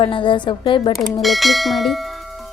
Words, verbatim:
ಬಣ್ಣದ subscribe button ಮೇಲೆ click ಮಾಡಿ.